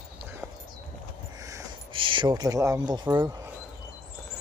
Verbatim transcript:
Short little amble through.